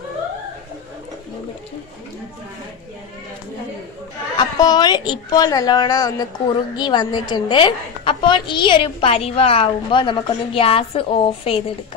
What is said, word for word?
അപ്പോൾ ഇപ്പോൾ നല്ലോണം ഒന്ന് കുറുകി വന്നിട്ടുണ്ട്. അപ്പോൾ ഈ ഒരു പരിവാകുമ്പോൾ നമുക്കൊന്ന് ഗ്യാസ് ഓഫ് ചെയ്തെടുക്കാം.